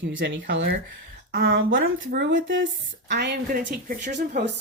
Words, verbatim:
use any color. Um, when I'm through with this, I am going to take pictures and post